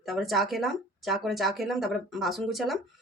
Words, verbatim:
তারপরে চা খেলাম, চা করে চা খেলাম, তারপরে বাসন গুছালাম,